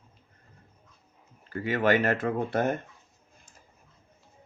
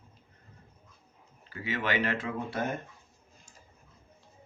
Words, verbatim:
क्योंकि ये Y network होता है